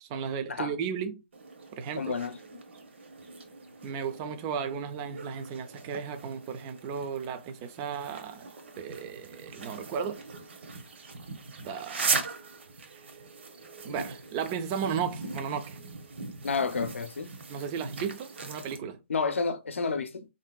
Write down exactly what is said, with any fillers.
son las del Ajá. estudio Ghibli, por Son ejemplo. buenas. Me gusta mucho algunas las, las enseñanzas que deja, como por ejemplo la princesa, eh, no recuerdo, la- bueno, la princesa Mononoke, Mononoke, Ah, ok, ok, sí. no sé si la has visto, es una película. No, esa no, esa no la he visto.